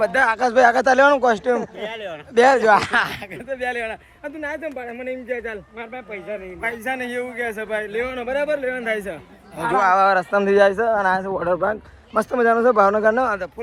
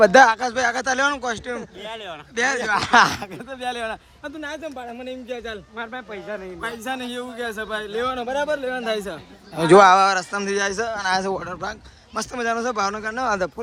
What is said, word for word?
બધા આકાશભાઈ આગળ તા લેવાનું કોસ્ટ્યુમ બે જો આગળ તો બે લેવાના તું ના જમ પાડે મને એમ કે ચાલ મારા પાસે પૈસા નહીં પૈસા નહીં એવું કે છે ભાઈ લેવાનો બરાબર લેવાનું થાય છે જો આવા રસ્તામાં થઈ જાય છે અને આ છે વોટર પાર્ક મસ્ત મજાનો છે ભાવનગરનો.